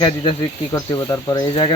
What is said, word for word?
দিতেছি কি করতে হবে। তারপরে এই জায়গায়